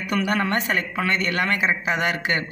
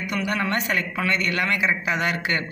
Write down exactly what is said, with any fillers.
அனைத்தும் தான் நம்ம செலக்ட் பண்ணோம். இது எல்லாமே கரெக்டாக தான் இருக்குது.